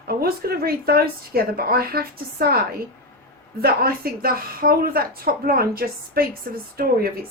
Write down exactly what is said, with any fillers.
I was going to read those together, but I have to say that I think the whole of that top line just speaks of a story of its